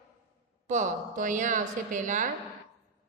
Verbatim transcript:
પ, તો અહીંયા આવશે પહેલાં